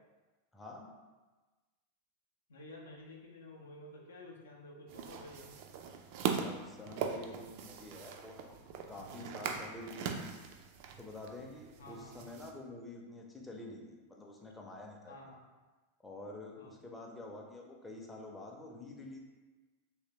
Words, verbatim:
हाँ। नहीं यार नहीं देखी मैंने वो मूवी, मतलब क्या है उसके अंदर, कुछ बताइए। मूवी है काफ़ी साल पहले की, तो बताते हैं कि हाँ उस हाँ समय ना वो मूवी उतनी अच्छी चली नहीं थी, मतलब उसने कमाया नहीं था हाँ इतना। हाँ और हाँ उसके बाद क्या हुआ कि अब वो कई सालों बाद वो री रिलीज